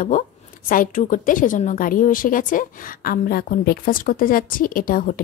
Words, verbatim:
যাব side tour করতে, সেজন্য গাড়িও এসে গেছে। আমরা এখন ব্রেকফাস্ট করতে যাচ্ছি। এটা হোটেল